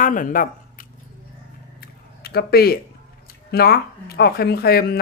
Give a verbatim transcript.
เหมือนแบบกะปิเนาะออกเค็มๆ